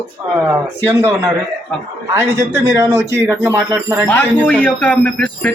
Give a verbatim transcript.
CM గా ఉన్నారు, ఆయన చెప్తే మీరు ఏమైనా వచ్చి ఈ రకంగా మాట్లాడుతున్నారంటే ఈ యొక్క